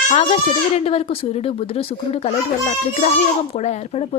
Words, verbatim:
August ఇరవై రెండు వరకు సూర్యుడు బుధుడు శుక్రుడు కలవడం వల్ల త్రిగ్రహ యోగం కూడా ఏర్పడబోతుంది.